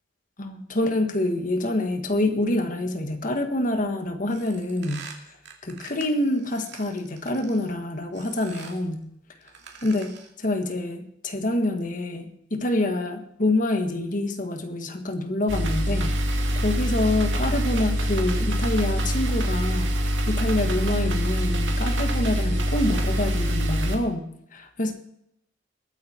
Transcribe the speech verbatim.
아, 저는 그 예전에 저희 우리나라에서 이제 까르보나라라고 하면은 그 크림 파스타를 이제 까르보나라라고 하잖아요. 근데 제가 이제 재작년에 이탈리아 로마에 이제 일이 있어가지고 이제 잠깐 놀러 갔는데 거기서 까르보나 그 이탈리아 친구가 이탈리아 로마에 오면 까르보나라는 꼭 먹어봐야 된단 말이에요. 그래서